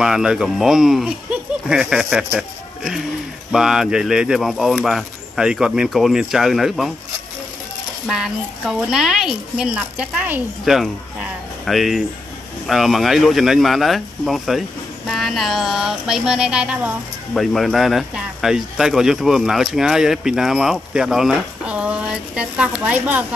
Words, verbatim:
mà nơi cầm mồm bà vậy lễ chơi bóng ôn bà hay còn miền cồn miền chơi nữa bóng bàn cồn này miền nập chắc tay chẳng hay à, mà ngay lúa trên anh mà đấy bóng thấy bàn bảy mươi này đây đã bông bảy mươi đây nữa hay tay còn dương thưa nào chứ ngay vậy pin máu tiệt đó nữa ờ có vậy bơ